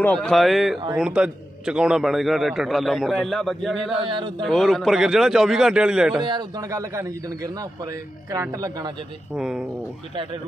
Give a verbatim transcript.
औखा है हुण तां चुकाउणा पैना जेह्ड़ा ट्रैक्टर ट्राला मुड़दा और उपर गिर जाना चौबी घंटे वाली लाइट यार उदण गल करनी जिदण गिरना उपर करंट लगना जदे ट्रैक्टर